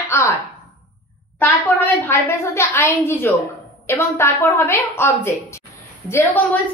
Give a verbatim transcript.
আর, তারপর হবে ভার্বের সাথে আইএনজি যোগ এবং তারপর হবে অবজেক্ট। যেরকম বলছি